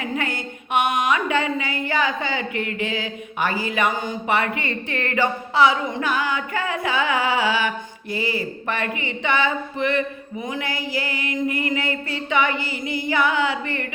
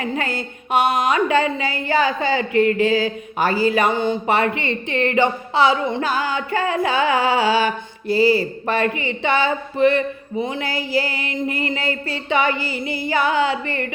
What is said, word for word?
என்னை ஆண்டனை அகற்றிடு அகிலம் பழித்திடும் அருணாச்சலா ஏ பழி தப்பு முனையே நினைப்பித்தாயினி யார் விடு